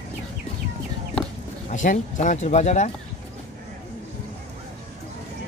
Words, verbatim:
আসেন চানাচুর বাজারা।